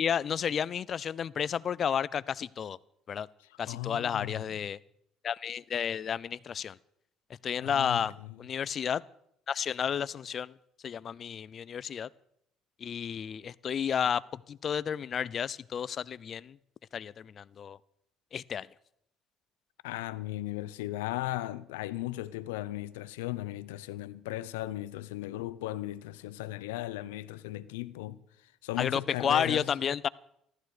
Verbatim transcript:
sería- no sería administración de empresa porque abarca casi todo, ¿verdad? Casi todas las áreas Ah, de, de admi- de- de administración. Estoy en ah, la entiendo. Universidad Nacional de Asunción, se llama mi, mi universidad, y estoy a poquito de terminar ya. Si todo sale bien, estaría terminando este año. Ah, mi universidad, hay muchos tipos de administración, administración de empresas, administración de grupo, administración salarial, administración de equipo. Son muchas Agropecuario carreras. también.